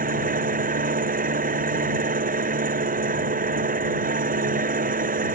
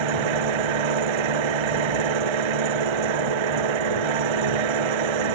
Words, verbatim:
(no speech)